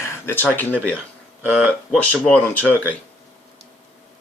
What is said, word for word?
They're taking Libya. Uh, watch the ride on Turkey.